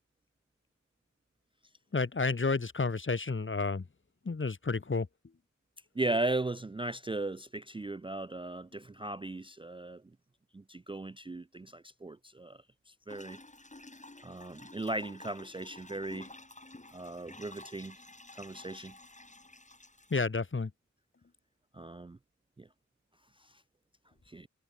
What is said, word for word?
I I enjoyed this conversation. Uh, it was pretty cool. Yeah, it was nice to speak to you about uh, different hobbies uh, and to go into things like sports. Uh, it's very um, enlightening conversation, very uh, riveting conversation. Yeah, definitely. Um, yeah. Okay.